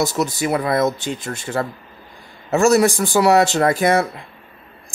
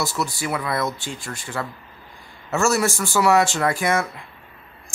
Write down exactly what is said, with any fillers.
It was cool to see one of my old teachers, because I'm, I've really missed them so much, and I can't,